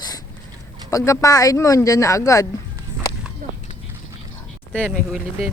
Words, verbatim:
Pagkapain mo, dyan na agad. Ten, may huli din.